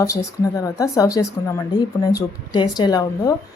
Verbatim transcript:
Of చేసుకున్న తర్వాత serve చేసుకుందామండి. ఇప్పుడు నేను చూ టేస్ట్ ఎలా ఉందో